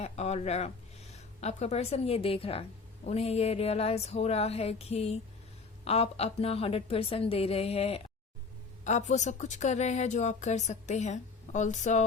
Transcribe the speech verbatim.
और आपका पर्सन ये देख रहा है, उन्हें ये रियलाइज हो रहा है कि आप अपना हंड्रेड परसेंट दे रहे हैं, आप वो सब कुछ कर रहे हैं जो आप कर सकते हैं। ऑल्सो